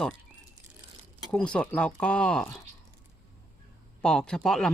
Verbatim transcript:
สดกุ้งสดเราก็ปอกเฉพาะลำ